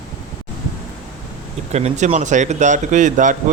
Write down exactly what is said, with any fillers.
ఇక్కడ నుంచి మన సైట్ దాటుకు దాటిపోయి